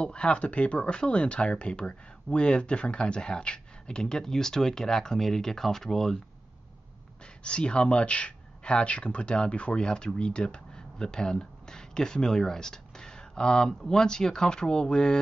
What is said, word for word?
half the paper or fill the entire paper with different kinds of hatch. Again, get used to it, get acclimated, get comfortable, see how much hatch you can put down before you have to re-dip the pen. Get familiarized. Um, once you get comfortable with